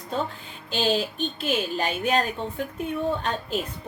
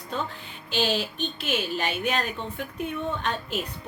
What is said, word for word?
Eh, y que la idea de Confectivo es